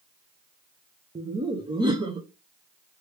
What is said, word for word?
Ooh.